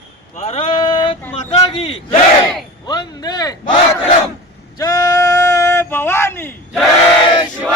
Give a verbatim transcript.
भारत माता की जय, वंदे मातरम, जय भवानी, जय शिवा।